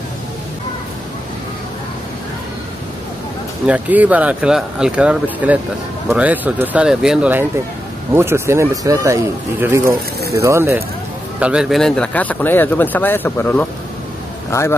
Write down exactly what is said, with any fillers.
Y aquí para alquilar bicicletas. Por eso yo estaba viendo la gente, muchos tienen bicicleta y, y yo digo, ¿de dónde? Tal vez vienen de la casa con ellas, yo pensaba eso, pero no. Ahí va.